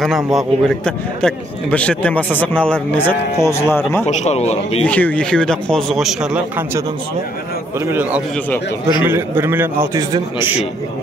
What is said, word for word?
Ғанан бағу керек та. Так, бір шеттен бастасақ налар не зат? Қозылар ма? Қошқар олар. Екеуі, екеуі де қозы қошқарлар. Қаншадан ұсынады? бір миллион алты жүз сұрап тұр. бір миллион алты жүзден